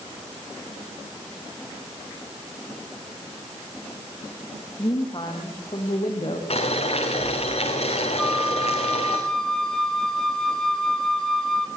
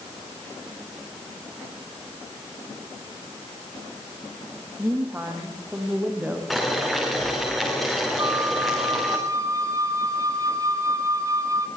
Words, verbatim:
Meantime, from the window,